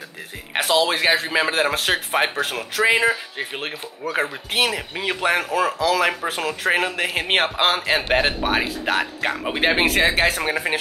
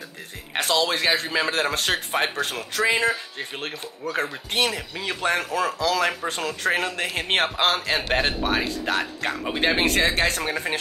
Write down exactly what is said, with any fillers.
That is it. As always, guys, remember that I'm a certified personal trainer. So if you're looking for a workout routine, meal plan, or an online personal trainer, then hit me up on embedded bodies dot com. But with that being said, guys, I'm gonna finish